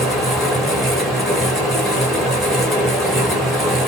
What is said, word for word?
(no speech)